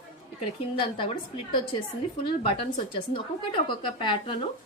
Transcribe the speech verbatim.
ఇక్కడ కింద అంతా కూడా స్ప్లిట్ వచ్చేసింది, ఫుల్ బటన్స్ వచ్చేసింది, ఒక్కొక్కటి ఒక్కొక్క ప్యాటర్న్